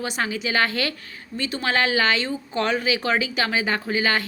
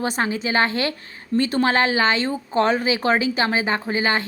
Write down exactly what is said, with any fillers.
सांगितलेलं आहे. मी तुम्हाला लाईव्ह कॉल रेकॉर्डिंग त्यामध्ये दाखवलेलं आहे.